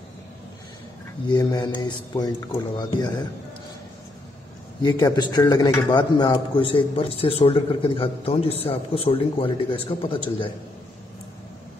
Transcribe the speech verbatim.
ये मैंने इस पॉइंट को लगा दिया है। ये कैपेसिटर लगने के बाद मैं आपको इसे एक बार इससे सोल्डर करके दिखा देता हूँ, जिससे आपको सोल्डरिंग क्वालिटी का इसका पता चल जाए।